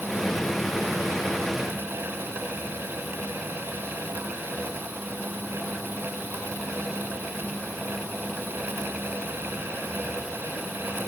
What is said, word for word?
(no speech)